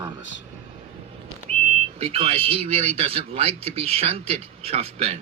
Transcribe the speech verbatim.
Because he really doesn't like to be shunted, Chuff Ben.